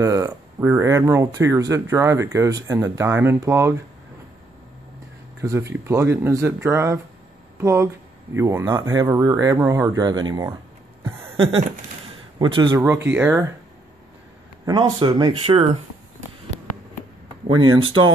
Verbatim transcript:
the rear admiral to your zip drive, it goes in the diamond plug. Because if you plug it in a zip drive plug, you will not have a rear admiral hard drive anymore. Which is a rookie error. And also make sure when you install